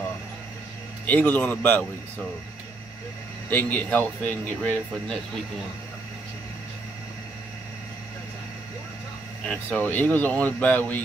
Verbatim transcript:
Uh, Eagles on the bye week, so they can get healthy and get ready for next weekend. And so Eagles are on the bye week.